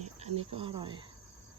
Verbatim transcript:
อันนี้ก็อร่อย